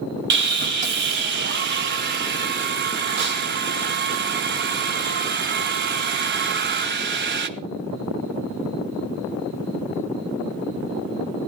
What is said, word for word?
(no speech)